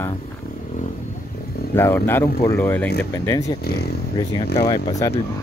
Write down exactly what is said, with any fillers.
la adornaron por lo de la independencia que recién acaba de pasar el